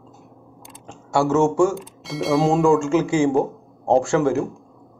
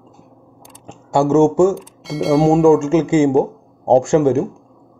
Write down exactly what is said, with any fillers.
ആ ഗ്രൂപ്പ് മൂന്ന് ഡോട്ടിൽ ക്ലിക്ക് ചെയ്യുമ്പോൾ ഓപ്ഷൻ വരും.